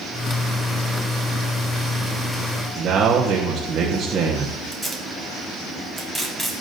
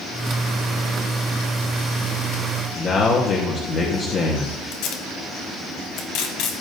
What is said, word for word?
Now they must make a stand.